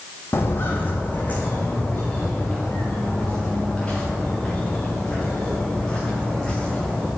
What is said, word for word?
(no speech)